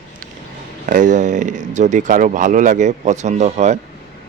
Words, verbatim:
যদি কারো ভালো লাগে, পছন্দ হয়